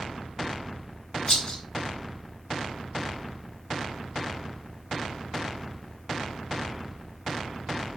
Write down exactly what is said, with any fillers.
(no speech)